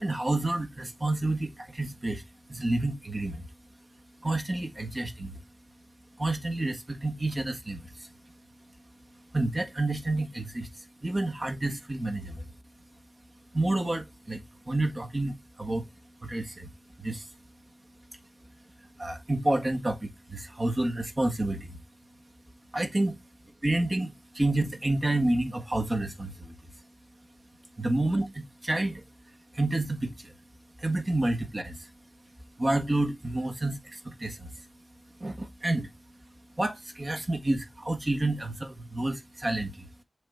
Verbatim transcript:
And household responsibility at its best is a living agreement, constantly adjusting, constantly respecting each other's limits. When that understanding exists, even hard days feel manageable. Moreover, like when you're talking about what I said, this uh, important topic, this household responsibility, I think parenting changes the entire meaning of household responsibilities. The moment a child enters the picture, everything multiplies workload, emotions, expectations. And what scares me is how children absorb roles silently.